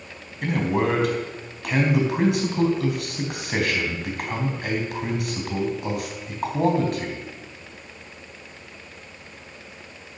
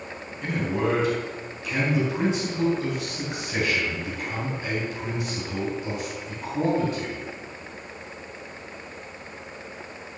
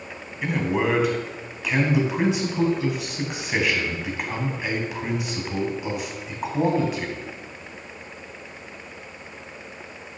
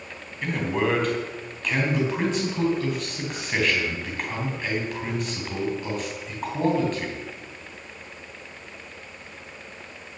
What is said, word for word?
In a word, can the principle of succession become a principle of equality?